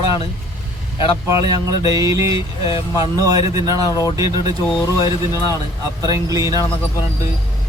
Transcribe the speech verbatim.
ആണ് എടപ്പാൾ. ഞങ്ങൾ ഡെയിലി മണ്ണ് വാരി തിന്നണാണ്, റോട്ടി ഇട്ടിട്ട് ചോറ് വാരി തിന്നണാണ്, അത്രയും ക്ലീൻ ആണെന്നൊക്കെ പറഞ്ഞിട്ട്